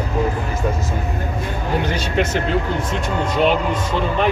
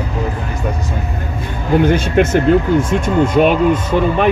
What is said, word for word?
para conquistar esse sonho. Vamos, a gente percebeu que os últimos jogos foram mais